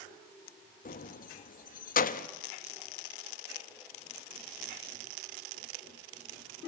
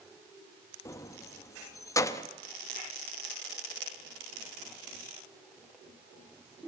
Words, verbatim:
(no speech)